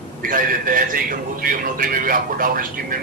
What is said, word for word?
दिखाई देते हैं। ऐसे ही गंगोत्री यमुनोत्री में भी आपको डाउन स्ट्रीम में